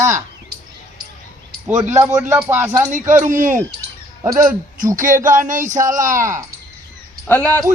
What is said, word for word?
પોડલા બોડલા પાછા નહીં કરું હું, અરે ઝુકેગા નહીં સાલા. અલા